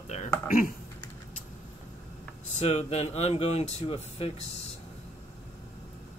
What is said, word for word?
there. So then I'm going to affix